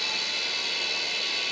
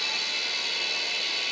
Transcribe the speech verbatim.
(no speech)